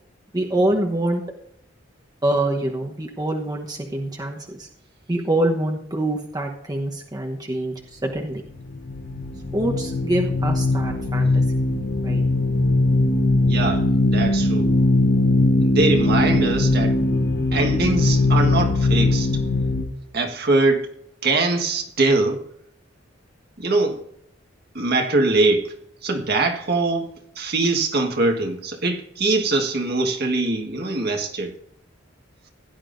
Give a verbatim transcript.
We all want, uh, you know, we all want second chances. We all want proof that things can change suddenly. Sports give us that fantasy, right? Yeah, that's true. They remind us that endings are not fixed. Effort can still, you know, matter late. So that hope feels comforting. So it keeps us emotionally, you know, invested.